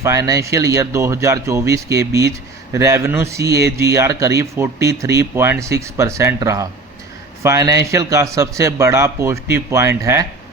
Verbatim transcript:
Financial year दो हज़ार चौबीस के बीच revenue C A ji are करीब तैंतालीस पॉइंट छह परसेंट रहा। फाइनेंशियल का सबसे बड़ा पॉजिटिव पॉइंट है